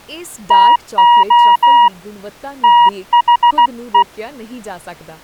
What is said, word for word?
ਇਸ dark chocolate truffle ਦੀ ਗੁਣਵੱਤਾ ਨੂੰ ਦੇਖ ਖੁਦ ਨੂੰ ਰੋਕਿਆ ਨਹੀਂ ਜਾ ਸਕਦਾ।